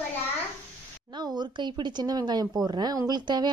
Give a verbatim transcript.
நான் ஒரு கைப்பிடி சின்ன வெங்காயம் போடுறேன். உங்களுக்கு தேவையான